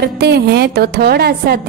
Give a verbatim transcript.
करते हैं तो थोड़ा सा